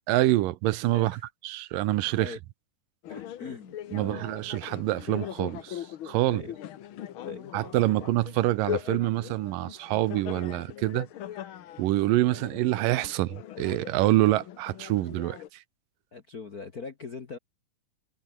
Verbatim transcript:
ايوه بس ما بحرقش، انا مش رخم. ما بحرقش لحد افلام خالص خالص. حتى لما كنا اتفرج على فيلم مثلا مع اصحابي ولا كده، ويقولوا لي مثلا ايه اللي هيحصل، إيه اقول له لا هتشوف دلوقتي. هتشوف ده تركز انت.